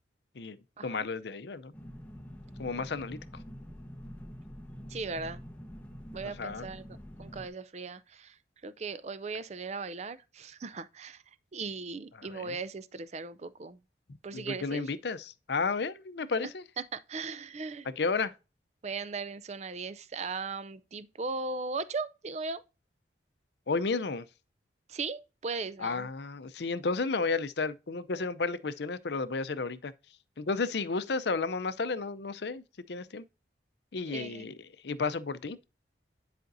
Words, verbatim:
y tomarlo desde ahí, ¿verdad? Como más analítico. Sí, ¿verdad? Voy a Ajá. pensar con cabeza fría. Creo que hoy voy a salir a bailar y, A y me voy a ver. desestresar un poco. Por ¿Y si por qué quieres no ir. invitas? A ver, me parece. ¿A qué hora? Voy a andar en zona diez, am, tipo ocho, digo yo. Hoy mismo. Sí, puedes, ¿no? Ah, sí, entonces me voy a listar. Tengo que hacer un par de cuestiones, pero las voy a hacer ahorita. Entonces, si gustas, hablamos más tarde, no, no sé si tienes tiempo. Y, Eh, y paso por ti.